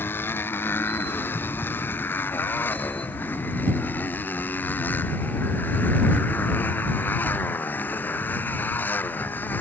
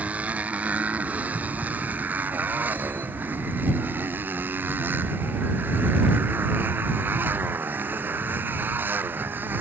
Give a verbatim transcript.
(no speech)